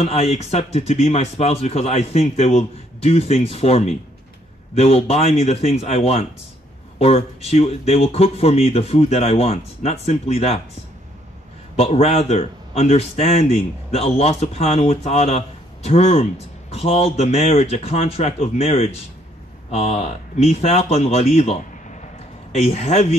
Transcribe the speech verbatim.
I accepted to be my spouse because I think they will do things for me. They will buy me the things I want. Or she, they will cook for me the food that I want. Not simply that. But rather, understanding that Allah subhanahu wa ta'ala termed, called the marriage, a contract of marriage, uh, mithaqan ghalidha, a heavy